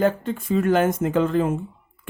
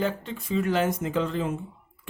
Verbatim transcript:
Electric field lines निकल रही होंगी।